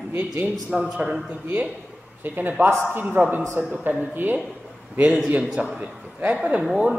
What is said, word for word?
গিয়ে James long সরণিতে গিয়ে সেখানে বাস্কিন রবিন্সের দোকানে গিয়ে বেলজিয়াম চকলেট খেতে, একবারে মূল